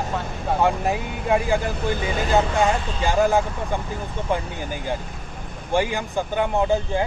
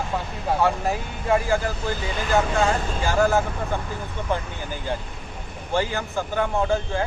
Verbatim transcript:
और नई गाड़ी अगर कोई लेने जाता है तो ग्यारह लाख रुपये समथिंग उसको पड़नी है नई गाड़ी। वही हम सत्रह मॉडल जो है